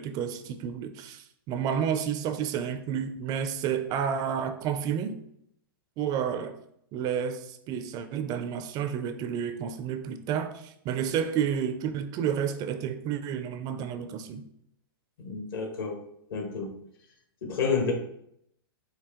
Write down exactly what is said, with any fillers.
constitue. Normalement aussi, sauf si c'est inclus, mais c'est à confirmer pour euh, les spécialistes d'animation. Je vais te le confirmer plus tard, mais je sais que tout, le- tout le reste est inclus normalement dans la location. D'accord, d'accord. C'est très intéressant.